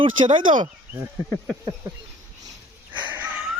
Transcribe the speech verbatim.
উঠছে তাই তো?